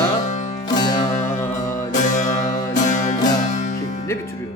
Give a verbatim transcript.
la la la la şeklinde bitiriyor.